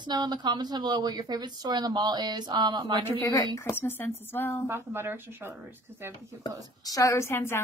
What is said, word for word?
know in the comments down below what your favorite store in the mall is. Um, What's your favorite Christmas scents as well? Bath and Body Works or Charlotte Russe because they have the cute clothes. Charlotte Russe hands down.